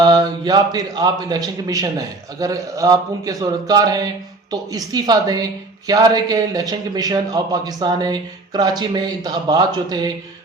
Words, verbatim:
या फिर आप इलेक्शन कमीशन हैं, अगर आप उनके सूरतकार हैं तो इस्तीफ़ा दें। ख्याल है कि इलेक्शन कमीशन ऑफ पाकिस्तान ने कराची में इंतखाबात जो थे